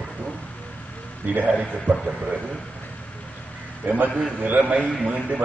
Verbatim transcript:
நிராகரிக்கப்பட்ட பிறகு எமது நிலைமை மீண்டும்